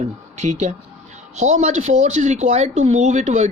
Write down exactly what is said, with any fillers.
ठीक है। How much force is required to move it